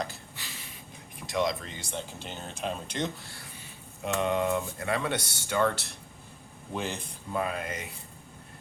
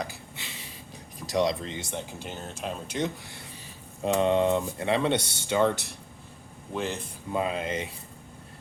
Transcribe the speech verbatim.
You can tell I've reused that container a time or two. Um, and I'm going to start with my